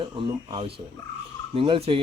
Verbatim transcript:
ഒന്നും ആവശ്യമില്ല. നിങ്ങൾ ചെയ്യ